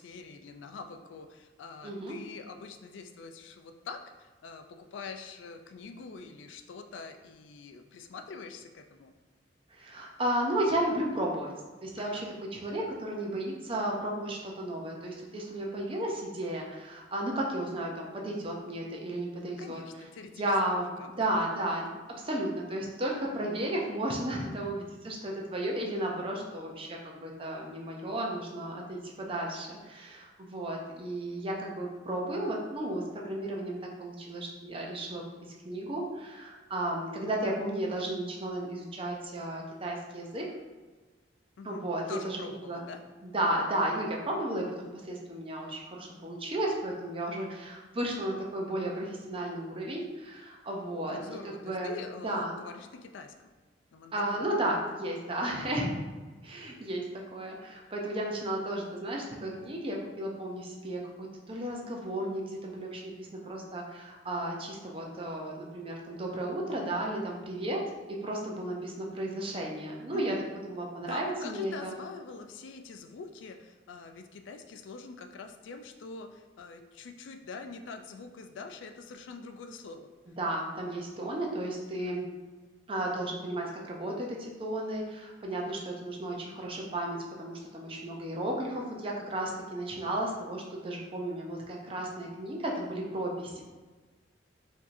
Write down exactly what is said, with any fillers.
серии или навыку, а, Мгм. ты обычно действуешь вот так? Э, покупаешь, э, книгу или что-то и присматриваешься к этому? А, ну, я люблю пробовать. То есть я вообще Ага. такой человек, который не боится пробовать что-то новое. То есть вот если у меня появилась идея, а, ну как я узнаю, там, подойдет мне это или не подойдет? Конечно, теоретически Я никак, да, да, да, попробовав. абсолютно. То есть только проверив, можно да, убедиться, что это твое, или наоборот, что вообще как бы это не мое, нужно отойти подальше. Вот. И я как бы пробую. Вот, ну, с программированием так получилось, что я решила купить книгу. Ам, когда-то, я помню, я даже начинала изучать, а, китайский язык. Мгм. Вот, я Тоже даже пробовала, купила да? да, да, ну, я пробовала, и потом впоследствии у меня очень хорошо получилось, поэтому я уже вышла на такой более профессиональный уровень. Вот, Ой, и как здорово. То есть бы ты, э, да. говоришь на китайском, на А, мандарине? ну да, есть, да. Есть такое. Поэтому я начинала тоже, ты знаешь, с такой книги. Я купила, помню, себе какой-то то ли разговорник, где там были вообще написано просто, а, чисто вот, э, например, там "Доброе утро", да, или там "Привет", и просто было написано произношение. Ну, я так Мгм. подумала, Да, понравится как же мне ты это. осваивала все эти звуки? А, ведь китайский сложен как раз тем, что, а, чуть-чуть, да, не так звук издашь, и это совершенно другое слово. Да, там есть тоны, то есть ты, а, должен понимать, как работают эти тоны. Понятно, что это нужна очень хорошая память, потому что там очень много иероглифов. Вот я как раз таки начинала с того, что даже помню, у меня была такая красная книга, там были прописи.